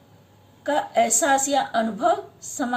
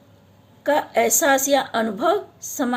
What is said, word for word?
का एहसास या अनुभव समझ